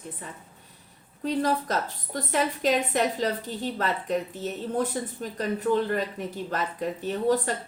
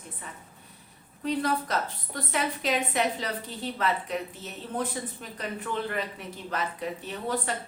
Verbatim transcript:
के साथ। Queen of cups तो सेल्फ केयर, सेल्फ लव की ही बात करती है, इमोशंस में कंट्रोल रखने की बात करती है। हो सकता